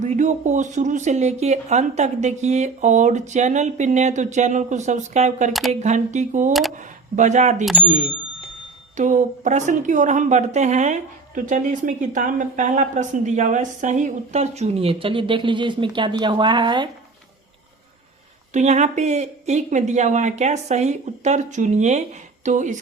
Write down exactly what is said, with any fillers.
Video को शुरू से लेके अंत तक देखिए और चैनल पे नए तो चैनल को सब्सक्राइब करके घंटी को बजा दीजिए। तो प्रश्न की ओर हम बढ़ते हैं। तो चलिए इसमें किताब में पहला प्रश्न दिया हुआ है, सही उत्तर चुनिए। चलिए देख लीजिए इसमें क्या दिया हुआ है। तो यहाँ पे एक में दिया हुआ है क्या, सही उत्तर चुनिए। तो इस